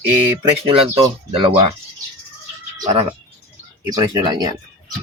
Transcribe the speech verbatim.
i-press nyo lang to dalawa para i-press nyo lang yan.